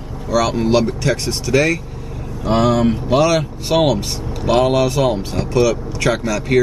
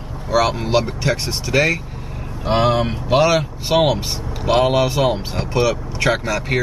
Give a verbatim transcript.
We're out in Lubbock, Texas today. Um, a lot of Solemns, a lot, a lot of Solemns. I'll put up a track map here.